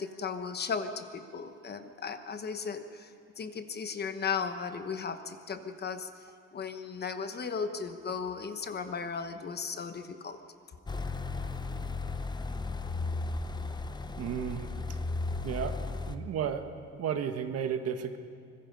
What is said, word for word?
TikTok will show it to people. And I, as I said, I think it's easier now that we have TikTok, because when I was little, to go Instagram viral, it was so difficult. Mm, yeah. What What do you think made it difficult?